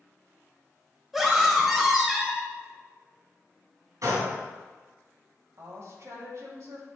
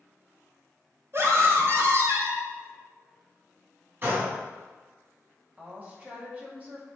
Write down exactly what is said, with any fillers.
All stratagems are